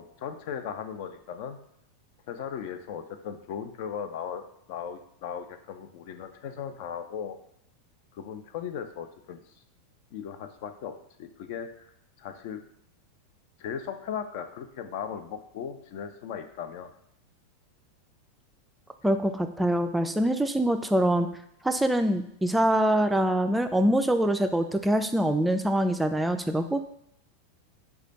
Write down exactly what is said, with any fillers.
전체가 하는 거니까는 회사를 위해서 어쨌든 좋은 결과가 나와, 나오, 나오게끔 우리는 최선을 다하고 그분 편이 돼서 어쨌든 일을 할 수밖에 없지. 그게 사실 제일 속 편할 거야. 그렇게 마음을 먹고 지낼 수만 있다면. 그럴 것 같아요. 말씀해주신 것처럼 사실은 이 사람을 업무적으로 제가 어떻게 할 수는 없는 상황이잖아요. 제가 후,